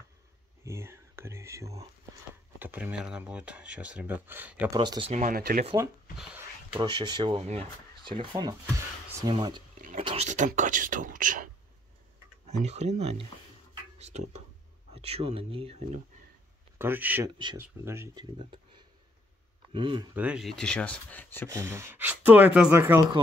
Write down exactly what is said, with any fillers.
И, скорее всего, это примерно будет... Сейчас, ребят, я просто снимаю на телефон. Проще всего мне с телефона снимать, потому что там качество лучше. А ни хрена не. Стоп. А чё она не... Короче, сейчас, подождите, ребята. М-м, подождите, сейчас. Секунду. Что это за колхоз?